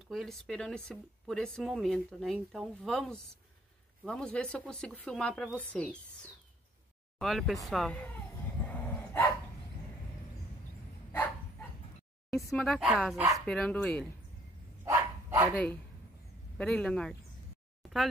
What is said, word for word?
com ele esperando esse, por esse momento, né? Então, vamos, vamos ver se eu consigo filmar pra vocês. Olha, pessoal. Em cima da casa, esperando ele. Pera aí. Pera aí, Leonardo.